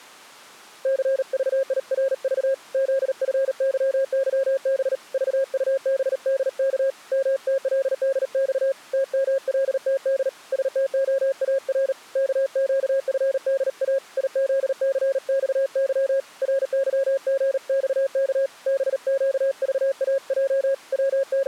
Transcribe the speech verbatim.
(no speech)